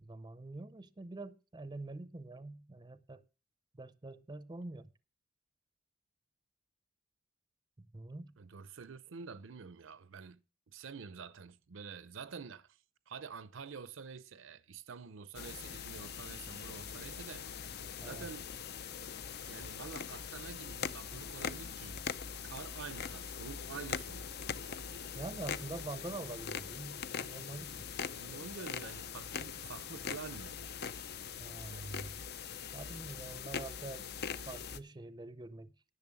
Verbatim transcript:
Zamanım yok. İşte biraz eğlenmelisin ya. Yani hep ders ders ders, ders olmuyor. Hı. E, Doğru söylüyorsun da bilmiyorum ya. Ben sevmiyorum zaten. Böyle zaten hadi Antalya olsa neyse, e, İstanbul olsa neyse, İzmir olsa neyse, Bolu olsa neyse de zaten Evet. yani bana hastane gibi bir lafını olabilir ki kar aynı kar, soğuk aynı soğuk. Yani aslında Van'da da olabilir. Sorun olmadı ki. Onu diyorum yani farklı, farklı kılar mı? Ha. Tabii ya, onlar artık farklı şehirleri görmek